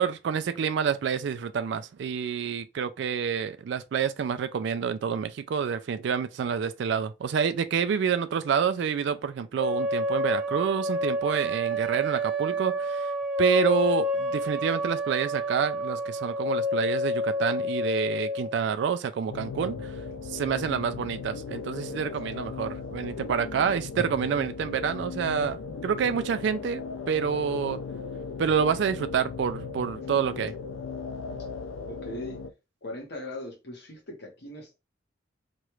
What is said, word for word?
con este clima las playas se disfrutan más y creo que las playas que más recomiendo en todo México definitivamente son las de este lado. O sea, de que he vivido en otros lados, he vivido por ejemplo un tiempo en Veracruz, un tiempo en Guerrero, en Acapulco, pero definitivamente las playas de acá, las que son como las playas de Yucatán y de Quintana Roo, o sea como Cancún, se me hacen las más bonitas. Entonces sí te recomiendo mejor venirte para acá y sí te recomiendo venirte en verano. O sea, creo que hay mucha gente, pero... pero lo vas a disfrutar por, por todo lo que hay. Ok, cuarenta grados. Pues fíjate que aquí no es